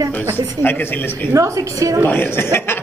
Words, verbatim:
Pues, hay que decirles que no se quisieron. Váyanse.